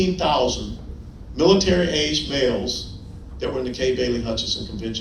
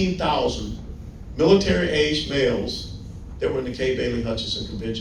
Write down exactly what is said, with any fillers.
thousand military-aged males that were in the Kay Bailey Hutchinson Convention.